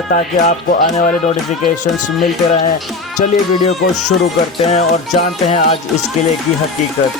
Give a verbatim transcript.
ताकि आपको आने वाले नोटिफिकेशंस मिलते रहें। चलिए वीडियो को शुरू करते हैं और जानते हैं आज इसके लिए की हकीकत।